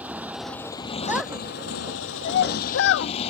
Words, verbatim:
Go. Go.